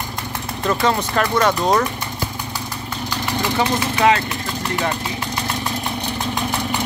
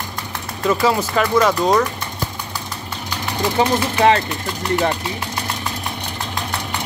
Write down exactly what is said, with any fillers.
Trocamos carburador. Trocamos o cárter. Deixa eu desligar aqui.